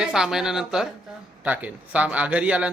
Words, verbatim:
सहा महिन्यानंतर टाकेन. सहा घरी आल्यानंतर